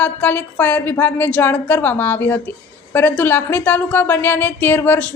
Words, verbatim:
તાત્કાલિક ફાયર વિભાગને જાણ કરવામાં આવી હતી, પરંતુ લાખણી તાલુકા બન્યાને તેર વર્ષ